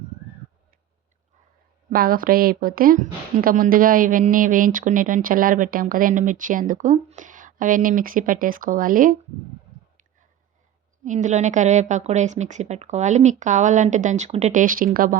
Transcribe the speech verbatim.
బాగా ఫ్రై అయిపోతే ఇంకా ముందుగా ఇవన్నీ వేయించుకునేటువంటి చల్లారబెట్టాం కదా ఎండుమిర్చి, అందుకు అవన్నీ మిక్సీ పట్టేసుకోవాలి. ఇందులోనే కరివేపాకు కూడా వేసి మిక్సీ పట్టుకోవాలి. మీకు కావాలంటే దంచుకుంటే టేస్ట్ ఇంకా బాగుంటుంది.